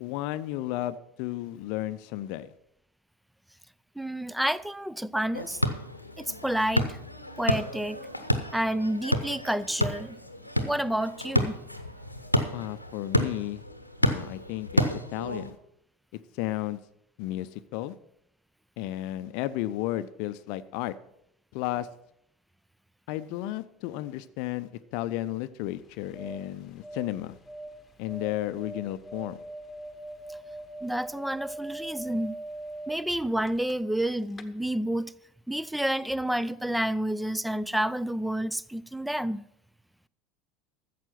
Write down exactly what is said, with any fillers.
one you love to learn someday? Hmm, I think Japan is. It's polite, poetic, and deeply cultural. What about you? Uh, for me, uh, I think it's Italian. It sounds musical, and every word feels like art. Plus, I'd love to understand Italian literature and cinema in their original form. That's a wonderful reason. Maybe one day we'll be both be fluent in multiple languages and travel the world speaking them.